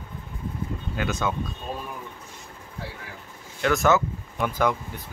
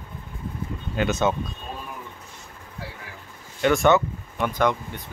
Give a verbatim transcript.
Ada sok. Ada sok, non sok display.